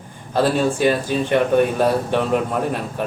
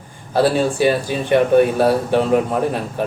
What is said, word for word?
ಅದನ್ನು ನೀವು screen shot ಇಲ್ಲ ಡೌನ್ಲೋಡ್ ಮಾಡಿ ನನಗೆ